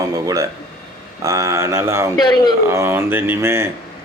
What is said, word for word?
அவங்க கூட. அதனால் அவங்க அவன் வந்து இனிமேல்